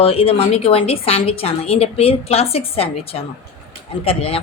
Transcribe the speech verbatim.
ഇത് മമ്മിക്ക് വേണ്ടി സാൻഡ്വിച്ചാണ്. ഇതിൻ്റെ പേര് ക്ലാസിക് സാൻഡ്വിച്ചാണ്. എനിക്കറിയില്ല.